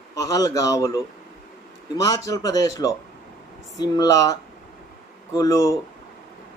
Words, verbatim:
పహల్గావులు, హిమాచల్ ప్రదేశ్లో సిమ్లా, కులు,